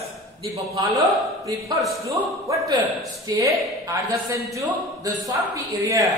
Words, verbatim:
The buffalo prefers to what? Stay adjacent to the swampy area.